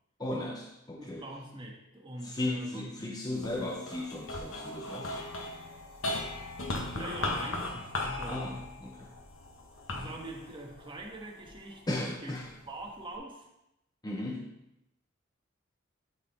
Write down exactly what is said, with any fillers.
Oh, nett. Ist Okay. ganz nett. Und Flie äh, flie sonst, Fliegst du selber viel von, von Zürich aus? ja, ja, meistens. Also, Ah, okay. das war eine äh, kleinere Geschichte. Es gibt Badlauf. Mhm.